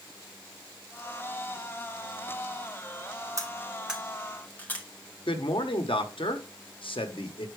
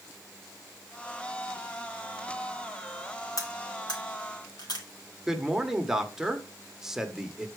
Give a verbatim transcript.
"Good morning, doctor," said the it